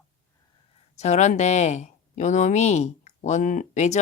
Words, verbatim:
자, 그런데 요 놈이 원, 외전